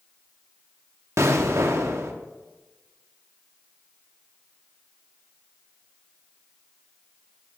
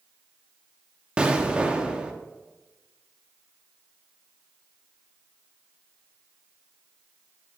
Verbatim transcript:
(no speech)